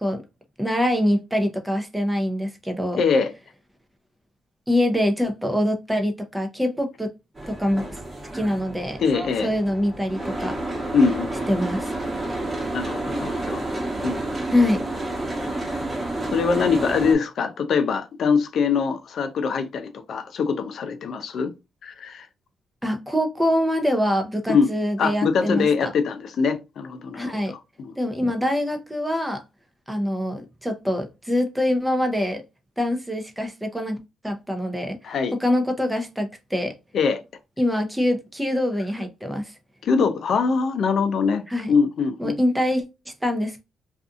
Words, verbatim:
こう、習いに行ったりとかはしてないんですけど、ええ。家でちょっと踊ったりとか、K-ケーポップ とかもつ好きなので、ええ、ええ。そういうの見たりとかうん。してます。なるほど。はい。それは何かあれですか？例えば、ダンス系のサークル入ったりとか、そういうこともされてます？あ、高校までは部うん。あ、活でやって部活でやってました。たんですね。なるほど、なるほはい。ど。うんでも今、うん。大学は、あの、ちょっとずっと今までダンスしかしてこなかったので、はい。他のことがしたくて、ええ。今は弓、弓道部に入ってます。弓道部。ああ、なるほどね。はい。うん、うん、もううん。引退したんです